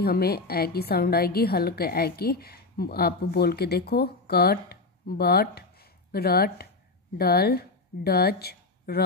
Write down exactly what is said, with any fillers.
हमें ए की साउंड आएगी, हल्के ए की। आप बोल के देखो, कट, बट, रट, डल, डच,